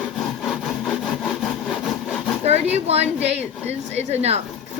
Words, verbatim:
thirty-one days is, is enough.